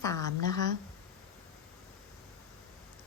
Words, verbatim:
สามนะคะ